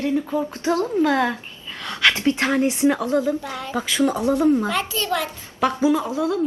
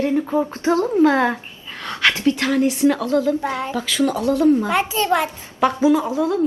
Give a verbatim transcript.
Birini korkutalım mı? Hadi bir tanesini alalım. Bak, bak şunu alalım mı? Bak, bak. Bak bunu alalım mı?